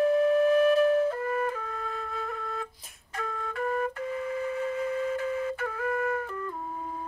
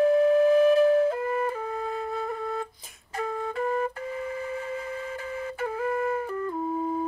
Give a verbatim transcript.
(no speech)